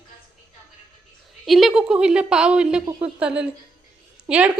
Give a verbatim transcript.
ಇಲ್ಲೇ ಕುಕ್ಕು, ಇಲ್ಲೇ ಪಾವು ಇಲ್ಲೇ ಕುಕ್ಕು ತಲೆಯಲ್ಲಿ ಎರಡು